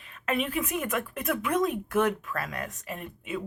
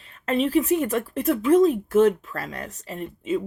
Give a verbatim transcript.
And you can see it's like, it's a really good premise, and it, it